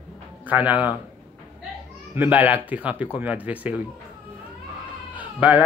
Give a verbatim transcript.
Canaran. Mais Balak te campé comme un adversaire. Balak